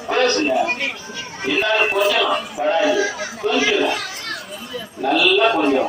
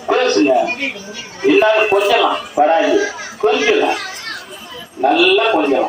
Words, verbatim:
பேசுங்க, இன்னும் கொஞ்சம் படாது, கொஞ்சம் நல்லா கொஞ்சம்